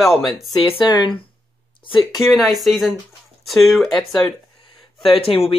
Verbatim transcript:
development. See you soon. Q and A Season two, Episode thirteen will be